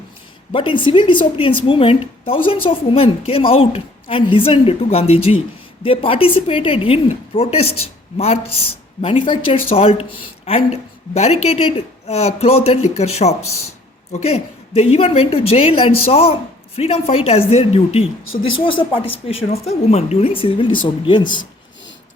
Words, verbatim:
But in civil disobedience movement, thousands of women came out and listened to Gandhiji. They participated in protest marches, manufactured salt, and barricaded uh, cloth and liquor shops. Okay, they even went to jail and saw freedom fight as their duty. So this was the participation of the women during civil disobedience.